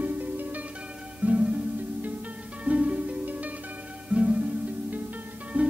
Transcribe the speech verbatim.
(no speech)